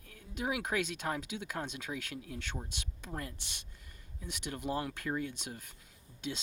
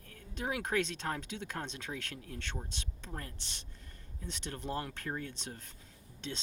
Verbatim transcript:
during crazy times, do the concentration in short sprints instead of long periods of